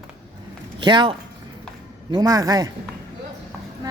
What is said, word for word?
แควหนูมาใคร